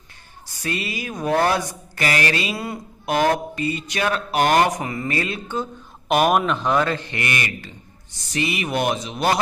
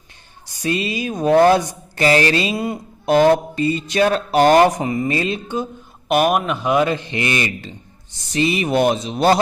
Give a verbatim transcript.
She was carrying a pitcher of milk on her head. She was वह